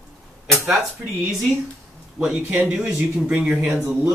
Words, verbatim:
If that's pretty easy, what you can do is you can bring your hands a little